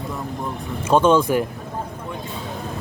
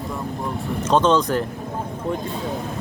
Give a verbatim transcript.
কত বলছে?